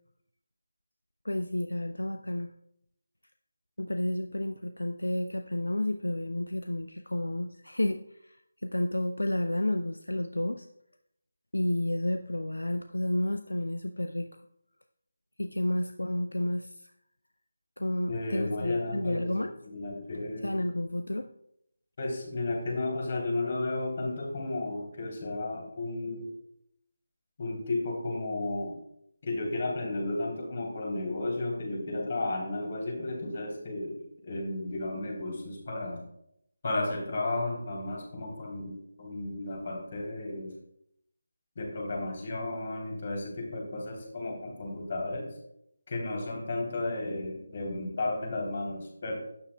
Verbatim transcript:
Pues sí, la verdad, bacano. Me parece súper importante que aprendamos y pues obviamente que también que comamos, que tanto pues la verdad nos gusta a los dos y eso de probar cosas nuevas también es súper rico. ¿Y qué más, Juan? ¿Qué más? ¿Cómo te Eh, gustaría Mariana, aprender algo pues más? mira O sea, en que, algún futuro. pues mira que no, o sea, yo no lo veo tanto como que sea un, un tipo como que yo quiera aprenderlo tanto como por negocio, que yo quiera trabajar en algo así, porque tú sabes que, eh, digamos, mi gusto es para, para hacer trabajos, va más como con, con la parte de, de programación y todo ese tipo de cosas como con computadores, que no son tanto de, de untarme las manos, pero